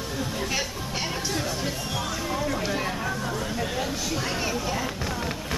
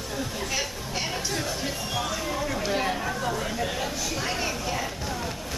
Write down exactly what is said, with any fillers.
Attitude.